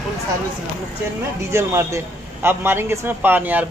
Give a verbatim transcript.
Full servicing हम लोग chain में डीजल मारते, अब मारेंगे इसमें पानी यार।